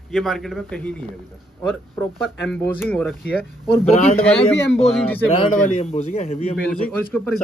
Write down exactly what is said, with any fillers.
ये मार्केट में कहीं नहीं है अभी तक। और प्रॉपर एम्बोजिंग हो रखी है और ब्रांड वाली एम्बोजिंग, जिसे ब्रांड वाली एम्बोजिंग है, हेवी एम्बोजिंग। और इसके ऊपर